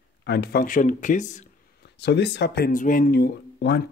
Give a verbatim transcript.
and function keys. So this happens when you want